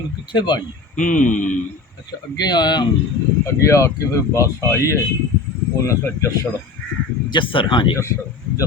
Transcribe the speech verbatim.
ਕਿੱਥੇ ਭਾਈ ਹੂੰ ਅੱਛਾ ਅੱਗੇ ਆਇਆ ਅੱਗੇ ਆ ਕੇ ਫਿਰ ਬੱਸ ਆਈ ਹੈ ਉਹਨਾਂ ਦਾ ਜੱਸੜ ਜੱਸਰ ਹਾਂਜੀ ਜੱਸੜ